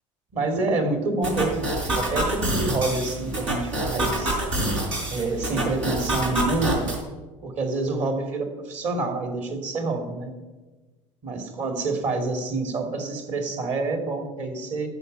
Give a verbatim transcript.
Mas é, é muito bom mesmo. Qualquer tipo de hobby assim que a gente faz é, sem pretensão nenhuma, porque às vezes o hobby vira profissional, aí deixa de ser hobby, né? Mas quando você faz assim só para se expressar é bom, porque aí você